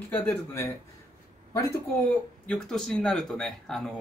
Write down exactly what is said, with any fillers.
気が出るとね、割とこう翌年になるとね、あの